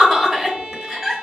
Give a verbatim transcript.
god.